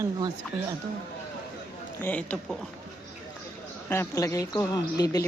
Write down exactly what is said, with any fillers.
Ano mas kaya ito? Kaya ito po. Kaya palagay ko, bibili